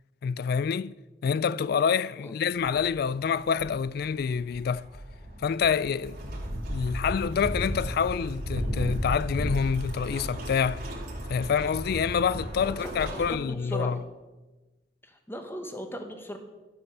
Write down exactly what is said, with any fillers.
انت فاهمني؟ يعني انت بتبقى رايح لازم على الاقل يبقى قدامك واحد او اتنين بي- بيدافعوا. فانت ي- الحل اللي قدامك ان انت تحاول ت- ت- تعدي منهم بترقيصة بتاع. فاهم قصدي؟ يا اما بقى هتضطر ترجع الكرة تاخده اللي ورا. بسرعة. لأ خالص، أو تاخده بسرعة.